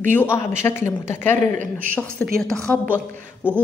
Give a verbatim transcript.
بيقع بشكل متكرر، ان الشخص بيتخبط وهو